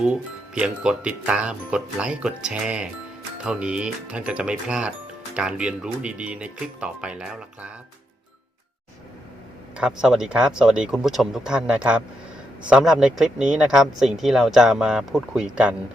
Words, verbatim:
เพียงกดติดตามกดไลค์กดแชร์เท่านี้ท่านก็จะไม่พลาดการเรียนรู้ดีๆในคลิปต่อไปแล้วล่ะครับครับสวัสดีครับสวัสดีคุณผู้ชมทุกท่านนะครับสำหรับในคลิปนี้นะครับสิ่งที่เราจะมาพูดคุยกัน